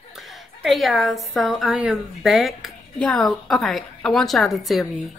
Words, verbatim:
Hey y'all, so I am back. Y'all, okay, I want y'all to tell me,